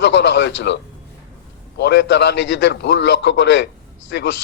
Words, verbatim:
করা হয়েছিল। পরে তারা নিজেদের ভুল লক্ষ্য করে শ্রী